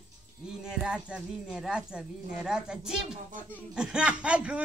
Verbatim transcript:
Vine rața, vine rața, vine rața. Cip!